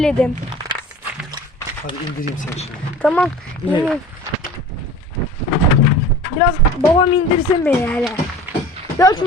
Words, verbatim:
Dedim. Hadi indireyim seni şimdi. Tamam. İndir. Biraz babam indirsin beni hele. Ya şu